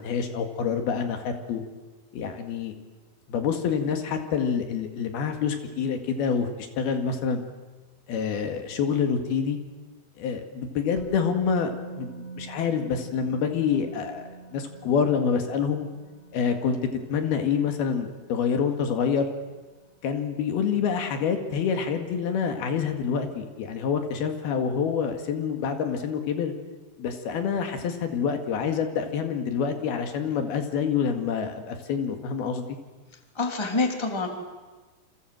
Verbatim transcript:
خدهاش أو قرار بقى أنا خدته، يعني بابُص للناس حتى ال ال اللي معاها فلوس كتيرة كده وبتشتغل مثلًا آآ شغل روتيني، آآ بجد هُم مش عارف، بس لمّا باجي آآ الناس الكبار لمّا باسألهم آآ كنت تتمنى إيه مثلًا تغيّره وأنت صغير، كان بيقول لي بقى حاجات هي الحاجات دي اللي أنا عايزها دلوقتي، يعني هو اكتشفها وهو سِنُّه بعد أمّا سِنُّه كبر، بس أنا حاسسها دلوقتي وعايز أبدأ فيها من دلوقتي علشان ما ابقاش زيه لمّا أبقى في سِنُّه، فاهمة قصدي؟ آه فاهماك طبعًا.